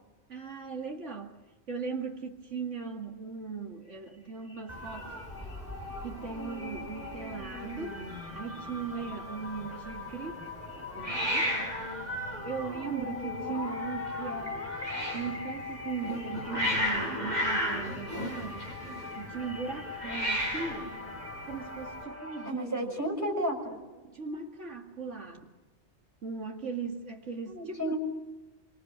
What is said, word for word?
Ah, é legal. Eu lembro que tinha um, um- eu- tem algumas fotos que tem um, um telado, aí tinha um, leão- um tigre lá. Eu lembro que tinha um que era uma espécie assim, de, de, um- de uma caverna gigante, que tinha um buracão assim, ó, como se fosse tipo Ah, mas aí de. tinha o que dentro? Tinha um macaco lá, com aqueles, aqueles, Não tipo, tinha.